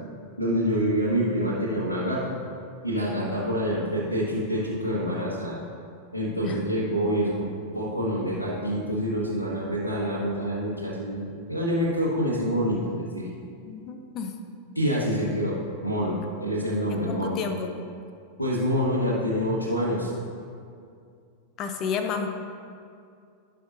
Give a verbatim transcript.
donde yo vivía mi prima tenía una gata y la gata por allá entre techo y techo que me vaya a estar. Entonces llegó y es un poconón de gaticos y los iban a regalar, no sabía ni qué hacer. Venga, yo me quedo con ese monito, les dije. Y así se quedó, Mono. Él es el nombre, ¿Cuánto Mono. tiempo? Pues Mono ya tiene ocho años. Así llaman.